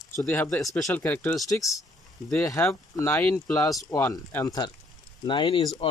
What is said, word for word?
So they have the special characteristics. They have nine plus one anther. nine is